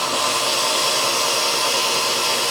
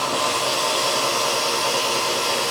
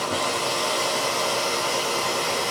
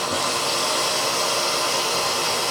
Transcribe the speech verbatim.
(no speech)